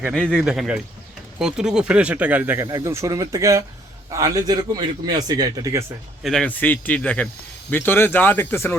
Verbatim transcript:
দেখেন এই যে দেখেন গাড়ি কতটুকু ফ্রেশ একটা গাড়ি, দেখেন একদম শোরুমের থেকে আনলে যেরকম এরকমই আছে গাড়িটা, ঠিক আছে। এই দেখেন সিট টিট দেখেন, ভিতরে যা দেখতেছেন